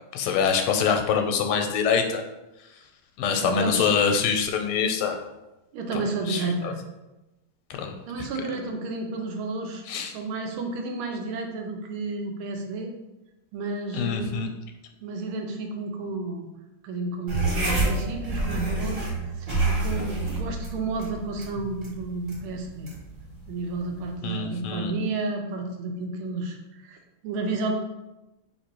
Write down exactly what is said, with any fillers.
Para saber, acho que você já reparou que eu sou mais de direita, mas também não sou assim extremista. Eu também sou de direita. Pronto. Também sou de direita um bocadinho pelos valores, sou, mais, sou um bocadinho mais de direita do que o P S D, mas, uhum. mas identifico-me com um bocadinho com os princípios, com os valores. Gosto do modo de atuação do, do P S D, a nível da parte uhum. da economia, a parte daquilo que eles, da visão